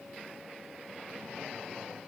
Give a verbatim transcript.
(no speech)